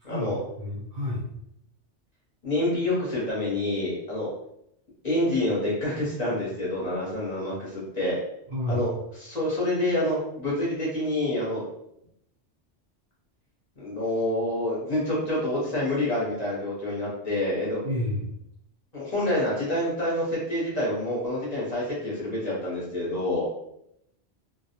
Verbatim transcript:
はい。燃費良くするために、あの、エンジンをでっかくしたんですけど、ななさんななマックスって。あの、はい。そ、それで、あの、物理的に、あの、のちょ、ちょっと落ちたい無理があるみたいな状況になって、えっと、ええ。本来なら時短体の設計自体をもうこの時点で再設計するべきだったんですけれど、